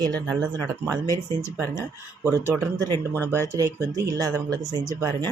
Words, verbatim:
இல்லை நல்லது நடக்கும். அதுமாரி செஞ்சு பாருங்கள். ஒரு தொடர்ந்து ரெண்டு மூணு பர்த்டேக்கு வந்து இல்லாதவங்களுக்கு செஞ்சு பாருங்கள்.